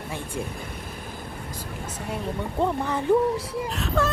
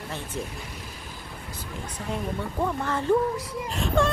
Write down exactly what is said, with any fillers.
那一间，所以我们过马路线。